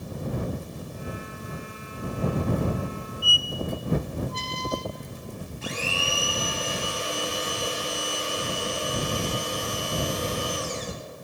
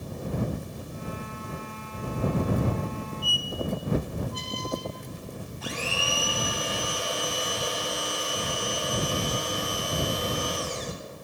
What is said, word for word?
(no speech)